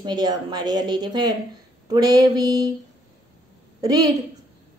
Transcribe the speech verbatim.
Media, my dear lady friend. Today we read